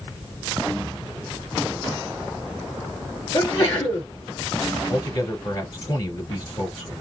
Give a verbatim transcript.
Altogether, perhaps twenty of the beast folks